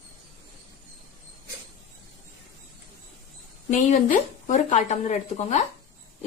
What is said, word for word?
நெய் வந்து ஒரு கால் டம்ளர் எடுத்துக்கோங்க.